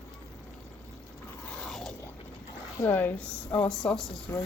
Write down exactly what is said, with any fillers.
Guys, our sauce is ready.